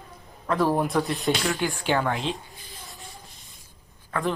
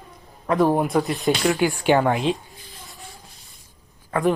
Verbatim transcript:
ಅದು ಒಂದು ಸರ್ತಿ ಸೆಕ್ಯೂರಿಟಿ ಸ್ಕ್ಯಾನ್ ಆಗಿ ಅದು